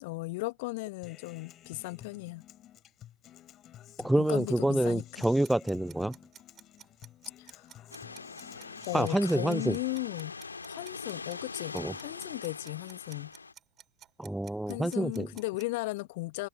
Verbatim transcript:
어 유럽권에는 좀 비싼 편이야. 그러면 물가도 그거는 비싸니까. 경유가 되는 거야? 아 어 환승, 환승. 경유 환승 어 그치. 어어. 환승되지 환승. 어 환승은 환승 돼. 근데 우리나라는 공짜